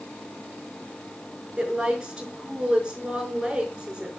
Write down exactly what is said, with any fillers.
It likes to cool its long legs as it